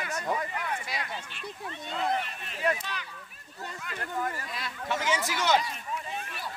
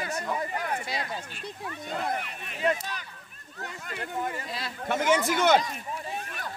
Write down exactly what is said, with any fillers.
Kom igen, Sigurd!